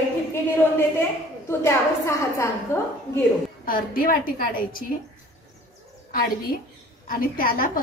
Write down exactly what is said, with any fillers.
ठिपके गिरवून देते, तू त्यावर सहाचा अंक गिरव. अर्धी वाटी काढायची आडवी आणि त्याला